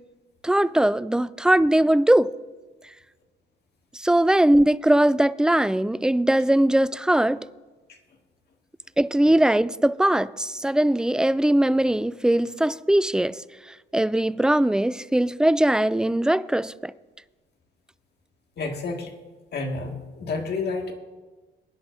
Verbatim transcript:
thought uh, the, thought they would do. So when they cross that line, it doesn't just hurt, it rewrites the paths. Suddenly, every memory feels suspicious, every promise feels fragile in retrospect. Exactly. And uh, that rewrite